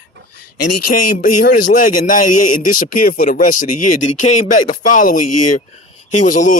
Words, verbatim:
And he came, he hurt his leg in ninety-eight and disappeared for the rest of the year. Did he came back the following year? He was a little